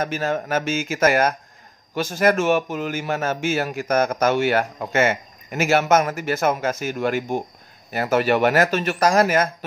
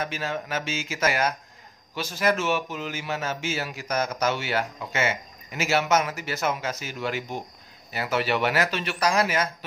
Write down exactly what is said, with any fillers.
nabi-nabi kita ya. Khususnya dua puluh lima nabi yang kita ketahui ya. Oke, ini gampang, nanti biasa Om kasih dua ribu. Yang tahu jawabannya tunjuk tangan ya.